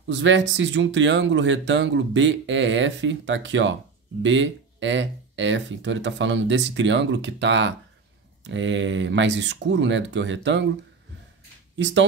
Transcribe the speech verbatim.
Os vértices de um triângulo retângulo B E F, tá aqui, ó, B E F. Então ele está falando desse triângulo que está é, mais escuro, né, do que o retângulo. Estão